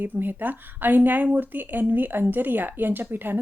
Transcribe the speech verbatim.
मेहता आणि न्यायमूर्ती N V Anjaria यांच्या पीठानं